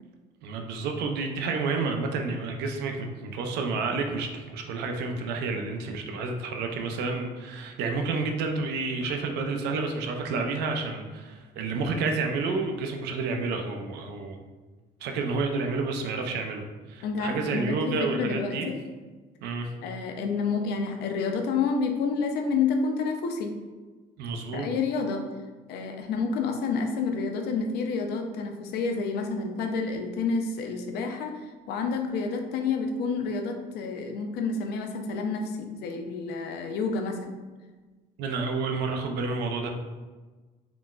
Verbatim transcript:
ما بالضبط، ودي دي حاجة مهمة عامةً إن يبقى جسمِك مت متوصّل مع عقلِك، مش مش كل حاجة فيهم في ناحية، لإن أنتِ مش هتبقي عايزة تتحرّكي مثلًا. يعني ممكن جدًا تبقي شايفة البادل سهلة بس مش عارفة تلعبيها عشان اللي مُخِّك عايز يعمله جسمِك مش قادر يعمله، أو أو فاكر إن هو يقدر يعمله بس ما يعرفش يعمله. أنت فحاجة عارف زي إن في اليوجا فكرة والحاجات دي. دلوقتي إمم. آآ إن م يعني الرياضات عمومًا بيكون لازم إن أنت تكون تنافسي، أي مضبوط. رياضة. آآ إحنا ممكن أصلًا نقسّم الرياضات إن في رياضات تنافسية زي مثلًا البادل، التنس، السباحة، وعندك رياضات تانية بتكون رياضات آه، ممكن نسميها مثلًا سلام نفسي زي اليوجا مثلًا. ده أنا أول مرّة آخُد بالي من الموضوع ده.